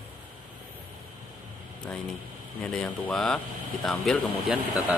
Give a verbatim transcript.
Nah ini, ini ada yang tua, kita ambil kemudian kita taruh.